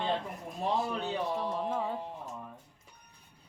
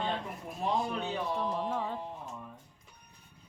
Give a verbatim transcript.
Là con phụ mó đi. Con mỏ nó.